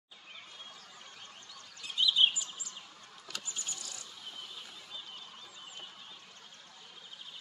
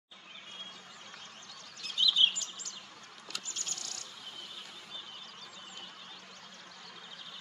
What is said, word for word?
(no speech)